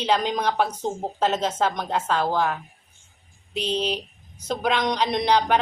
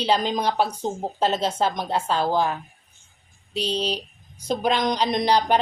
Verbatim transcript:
May mga pagsubok talaga sa mag-asawa. Di, sobrang ano na, parang